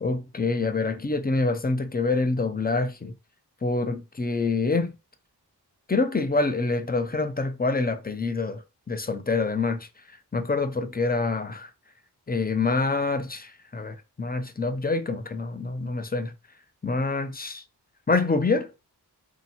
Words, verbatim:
Ok, a ver, aquí ya tiene bastante que ver el doblaje, porque creo que igual le tradujeron tal cual el apellido de soltera de March. Me acuerdo porque era eh, March, a ver, March Lovejoy, como que no, no, no me suena. March, March Bouvier.